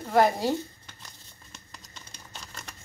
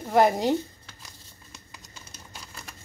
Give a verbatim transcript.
vanille.